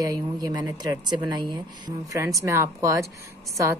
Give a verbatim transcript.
आई हूँ, ये मैंने थ्रेड से बनाई है। फ्रेंड्स, मैं आपको आज सात